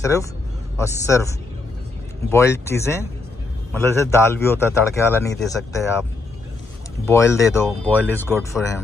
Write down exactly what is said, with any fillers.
सिर्फ और सिर्फ बॉइल्ड चीज़ें, मतलब जैसे दाल भी होता है तड़के वाला नहीं दे सकते आप, बॉयल दे दो, boil is good for him.